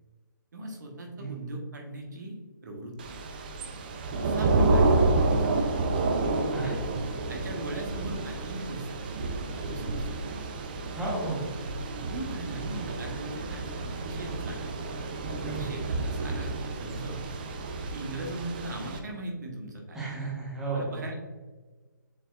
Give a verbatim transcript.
किंवा स्वतःचा हं. उद्योग काढण्याची प्रवृत्ती. उत्साह आहे. कारण त्याच्या डोळ्यासमोर काहीतरी दिसतंय, काहीतरी सुरू-सुरू आहे. हो, हो. म्हणून माझ्याकडून मुलांमध्ये काय शेत चालवतो. आणि शेतात असताना कसं, की इंग्रज म्हणतात, "आम्हाला काय माहीत नाही तुमचं काय आहे. हो, आम्हाला हो. भरायला"